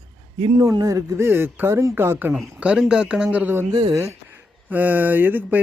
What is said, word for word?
இன்னொன்று இருக்குது கருங்காக்கணம். கருங்காக்கணங்கிறது வந்து எதுக்கு பயிர்